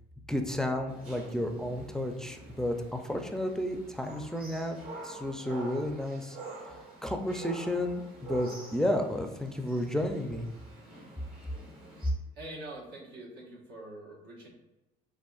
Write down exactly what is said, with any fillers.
Could sound like your own touch, but unfortunately, time is running out. This was a really nice conversation, but yeah, uh, thank you for joining me. Hey, no, thank you, thank you for reaching